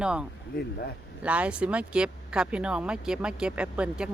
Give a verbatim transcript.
น้องหลายสิมาเก็บค่ะพี่น้องมาเก็บมาเก็บแอปเปิ้ลจัก